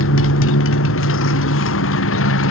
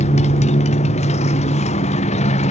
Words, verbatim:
(no speech)